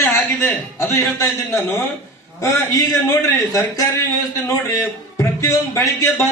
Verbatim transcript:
ಆಗಿದೆ ಅದು ಹೇಳ್ತಾ ಇದ್ದೀನಿ ನಾನು. ಈಗ ನೋಡ್ರಿ ಸರ್ಕಾರಿ ವ್ಯವಸ್ಥೆ ನೋಡ್ರಿ, ಪ್ರತಿಯೊಂದು ಬೆಳಿಗ್ಗೆ